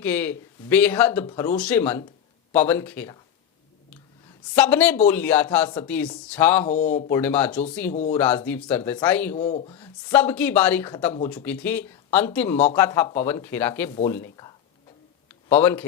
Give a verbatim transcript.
के बेहद भरोसेमंद पवन खेरा। सबने बोल लिया था, सतीश झा हो, पूर्णिमा जोशी हो, राजदीप सरदेसाई हो, सबकी बारी खत्म हो चुकी थी। अंतिम मौका था पवन खेरा के बोलने का। पवन खेरा